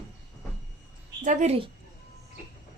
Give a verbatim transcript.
जा घरी.